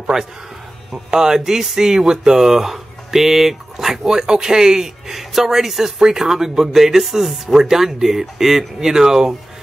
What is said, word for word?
price. Uh, D C with the big, like, what? Okay, it already says free comic book day. This is redundant. It, you know.